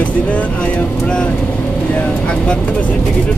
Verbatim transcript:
Ayam pernah ya akbar itu biasanya tinggi